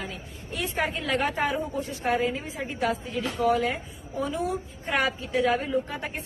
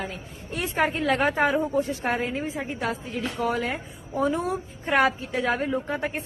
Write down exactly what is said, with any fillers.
इस करके लगातार वो कोशिश कर रहे हैं भी साडी दस की जिहड़ी कॉल है उहनूं खराब किया जाए, लोगों तक